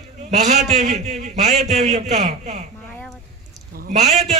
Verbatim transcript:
మహాదేవి మాయాదేవి యొక్క మాయాదేవి